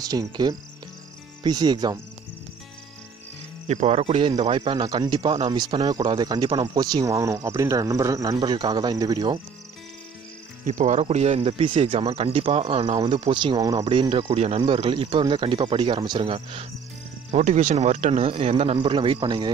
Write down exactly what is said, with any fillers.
டெஸ்டிங்க்கு PC exam இப்போ வரக்கூடிய இந்த வாய்ப்பை நான் கண்டிப்பாக நான் மிஸ் பண்ணவே கூடாது, கண்டிப்பாக நான் போஸ்டிங் வாங்கணும் அப்படின்ற நண்பர்கள் நண்பர்களுக்காக தான் இந்த வீடியோ. இப்போ வரக்கூடிய இந்த பிசி எக்ஸாமை கண்டிப்பாக நான் வந்து போஸ்டிங் வாங்கணும் அப்படின்ற கூடிய நண்பர்கள் இப்போ வந்து கண்டிப்பாக படிக்க ஆரம்பிச்சிருங்க. நோட்டிஃபிகேஷன் வரட்டுன்னு எந்த நண்பர்களும் வெயிட் பண்ணீங்க